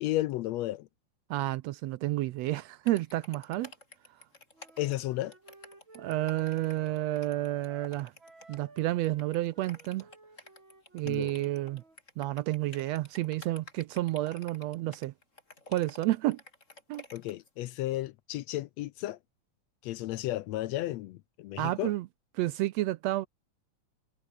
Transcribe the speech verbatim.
y del mundo moderno. Ah, entonces no tengo idea del Taj Mahal. Esa es una. Uh, las, las pirámides no creo que cuenten. Y... No. no, no tengo idea. Si me dicen que son modernos, no, no sé. ¿Cuáles son? Ok, es el Chichén Itzá, que es una ciudad maya en, en México. Ah, pero pensé que trataba